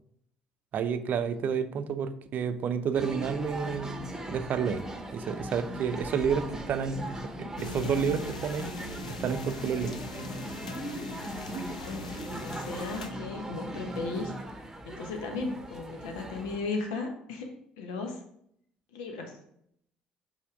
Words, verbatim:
Ahí, claro, ahí te doy el punto porque es bonito terminarlo y dejarlo ahí. Y sa- y saber que esos libros que están ahí, esos dos libros que están ahí, están ahí porque los leí. Ya, sí, vos los leís. Entonces también, como me trataste a mí de vieja, los libros.